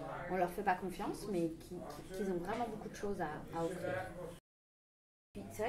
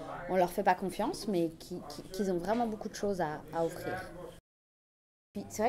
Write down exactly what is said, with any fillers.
on ne leur fait pas confiance, mais qui, qui, qui ont vraiment beaucoup de choses à, à offrir. C'est vrai